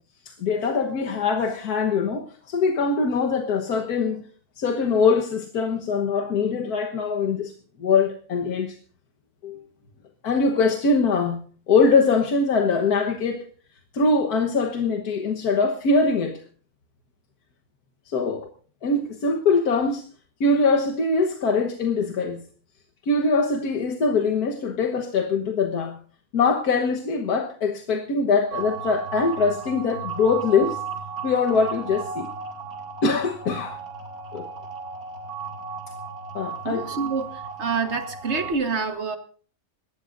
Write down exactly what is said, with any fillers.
data that we have at hand, you know. So we come to know that uh, certain certain old systems are not needed right now in this world and age, and you question uh, old assumptions and uh, navigate through uncertainty instead of fearing it. So, in simple terms, curiosity is courage in disguise. Curiosity is the willingness to take a step into the dark, not carelessly, but expecting that, that tr- and trusting that growth lives beyond what you just see. Uh, I, So uh, that's great. You have uh,